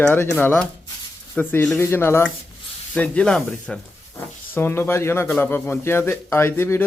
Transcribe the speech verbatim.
ਸ਼ਹਿਰ ਜਨਾਲਾ, ਤਹਿਸੀਲ ਵੀ ਜਨਾਲਾ ਤੇ ਜ਼ਿਲ੍ਹਾ ਅੰਮ੍ਰਿਤਸਰ। ਸੋਨੂ ਭਾਜੀ ਉਹਨਾਂ ਕੋਲ ਆਪਾਂ ਪਹੁੰਚੇ ਆ ਤੇ ਅੱਜ ਦੀ ਵੀਡੀਓ